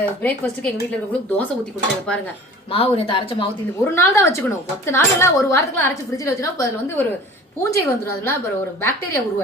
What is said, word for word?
பிரேக்ஃபாஸ்ட்டுக்கு எங்கள் வீட்டில் இருக்கிறவங்களுக்கு தோசை ஊற்றி கொடுத்தது பாருங்க. மாவு நேற்று அரைச்ச மாவு தீந்து ஒரு நாள் தான் வச்சுக்கணும். பத்து நாள் எல்லாம் ஒரு வாரத்துக்குலாம் அரைச்சி ஃப்ரிட்ஜில் வச்சுனா அதில் வந்து ஒரு பூஞ்சை வந்துடும். அதெல்லாம் ஒரு பாக்டீரியா உருவாகும்.